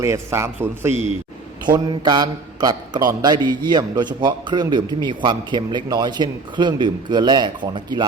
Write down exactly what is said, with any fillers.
เกรดสามศูนย์สี่ทนการกลั่นกร่อนได้ดีเยี่ยมโดยเฉพาะเครื่องดื่มที่มีความเค็มเล็กน้อยเช่นเครื่องดื่มเกลือแร่ของนักกีฬา